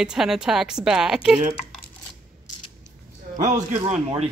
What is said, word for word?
ten attacks back. Yep. Well, it was a good run, Morty.